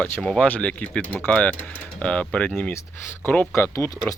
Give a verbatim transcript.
Бачимо важель, який підмикає передній міст. Коробка тут